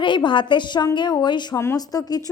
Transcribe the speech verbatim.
এই ভাতের সঙ্গে ওই সমস্ত কিছু